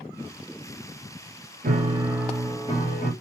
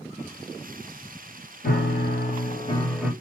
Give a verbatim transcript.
(no speech)